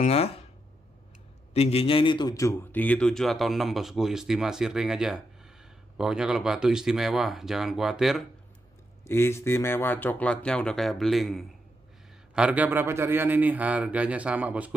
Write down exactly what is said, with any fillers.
tengah, tingginya ini tujuh, tinggi tujuh atau enam bosku, estimasi ring aja. Pokoknya kalau batu istimewa, jangan khawatir, istimewa, coklatnya udah kayak beling. Harga berapa carian ini? Harganya sama bosku,